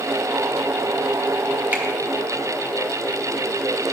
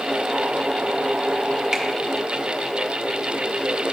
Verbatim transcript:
(no speech)